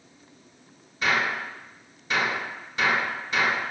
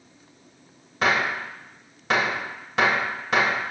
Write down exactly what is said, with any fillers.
(no speech)